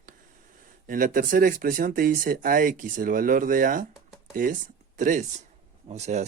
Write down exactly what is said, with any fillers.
En la tercera expresión te dice A X, el valor de A es tres. O sea,